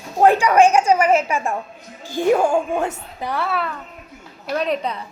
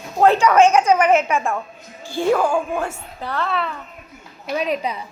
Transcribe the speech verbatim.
ওইটা হয়ে গেছে, এবার এটা দাও। কি অবস্থা, এবার এটা